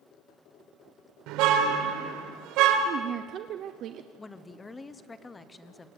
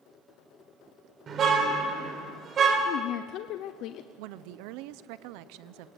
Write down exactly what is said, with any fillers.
Come here, come directly. One of the earliest recollections of